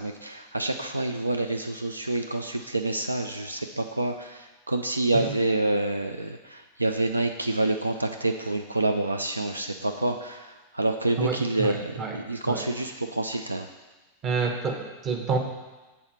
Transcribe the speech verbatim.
À chaque fois, il voit les réseaux sociaux, il consulte les messages, je sais pas quoi, comme s'il y avait, euh, il y avait Nike qui va le contacter pour une collaboration, je sais pas quoi, alors que le mec, Ouais, il, ouais, euh, ouais, il ouais. consulte juste pour consulter. Euh, t'as- t'as- t'en-